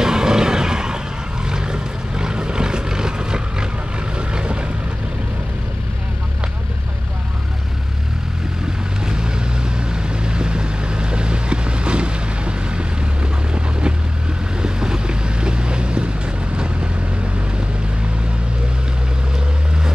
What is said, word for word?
(no speech)